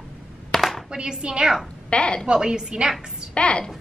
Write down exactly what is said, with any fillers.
What do you see now? Bed. What will you see next? Bed.